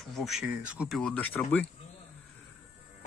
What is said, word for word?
в общій скупі от до штраби.